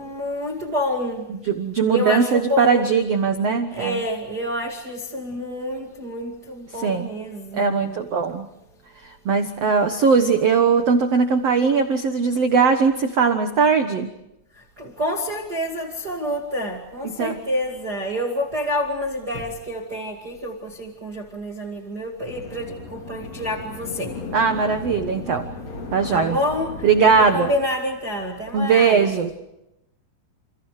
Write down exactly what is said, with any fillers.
muito bom. De, de mudança de bom. paradigmas, né? É, eu acho isso muito, muito bom. Sim, mesmo. É muito bom. Mas, uh, Suzy, eu estou tocando a campainha, eu preciso desligar, a gente se fala mais tarde? Com certeza absoluta, com então... certeza. Eu vou pegar algumas ideias que eu tenho aqui, que eu consegui com um japonês amigo meu, e para compartilhar com você. Ah, maravilha, então. Tá joia. Tá bom? Obrigada. Combinado, então. Até mais. Um beijo.